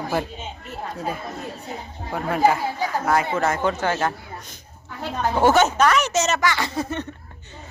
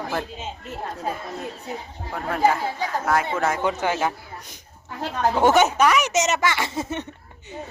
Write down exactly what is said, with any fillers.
เพิ่นนี่เด้คนเพิ่นกะหลายคู่หลายคนช่วยกันโอ้ยตายเตะระบะ